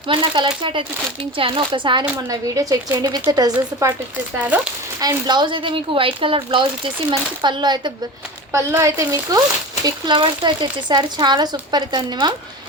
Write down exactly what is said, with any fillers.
మొన్న colour chart అయితే చూపించాను, ఒకసారి మొన్న వీడియో చెక్ చేయండి. విత్ టజల్స్ పాటు ఇచ్చేస్తారు. అండ్ బ్లౌజ్ అయితే మీకు వైట్ కలర్ బ్లౌజ్ ఇచ్చేసి మంచి పళ్ళు అయితే పళ్ళు అయితే మీకు బిగ్ ఫ్లవర్స్తో అయితే ఇచ్చేసారు. చాలా సూపర్ అయితే ఉంది మ్యామ్.